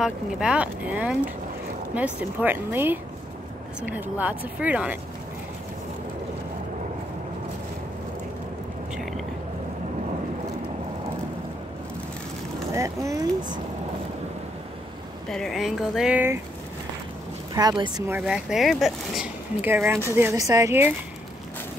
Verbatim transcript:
talking about, and most importantly, this one has lots of fruit on it. Turn it. That one's better angle there. Probably some more back there, but let me go around to the other side here.